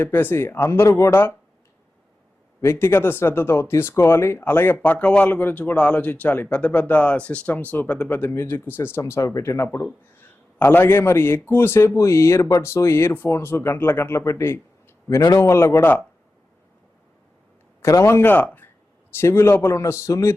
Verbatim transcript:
చెప్పేసి అందరూ కూడా వ్యక్తిగత శ్రద్ధతో తీసుకోవాలి. అలాగే పక్క వాళ్ళ గురించి కూడా ఆలోచించాలి. పెద్ద పెద్ద సిస్టమ్స్, పెద్ద పెద్ద మ్యూజిక్ సిస్టమ్స్ అవి పెట్టినప్పుడు. అలాగే మరి ఎక్కువసేపు ఈ ఇయర్ బడ్స్, ఇయర్ ఫోన్స్ గంటల గంటల పెట్టి వినడం వల్ల కూడా క్రమంగా చెవి లోపల ఉన్న సున్నిత